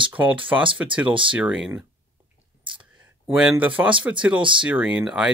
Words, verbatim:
is called phosphatidylserine. When the phosphatidylserine